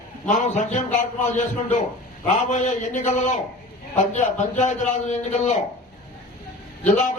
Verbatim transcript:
మనం సంక్షేమ కార్యక్రమాలు చేసుకుంటూ రాబోయే ఎన్నికలలో పంచాయతీరాజ్ ఎన్నికల్లో జిల్లా